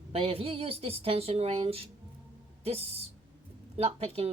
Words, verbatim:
But if you use this tension wrench, this lock picking